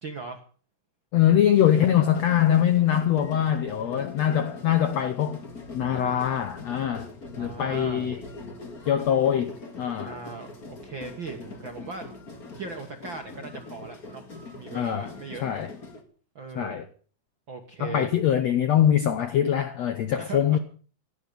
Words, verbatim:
จริงเหรอเออนี่ยังอยู่ในแค่ในโอซาก้านะไม่นับรวมว่าเดี๋ยวน่าจะน่าจะไปพวกนาราอ่าหรือไปเกียวโตอีกอ่าโอเคพี่แต่ผมว่าเที่ยวในโอซาก้าเนี่ยก็น่าจะพอแล้วเนาะมีเวลาไม่เยอะใช่ใช่โอเคถ้าไปที่เอิร์นเองนี่ต้องมีสองอาทิตย์แล้วเออถึงจะคุ้ม